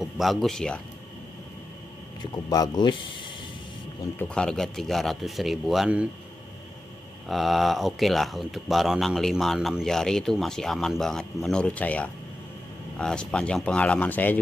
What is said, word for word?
cukup bagus ya, cukup bagus untuk harga tiga ratus ribuan. uh, oke okay lah, untuk baronang lima enam jari itu masih aman banget menurut saya. uh, sepanjang pengalaman saya juga